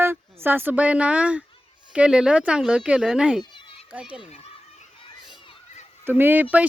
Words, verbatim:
सासूबाईंना केलेलं चांगलं केलं नाही. काय केलं ना तुम्ही पैसे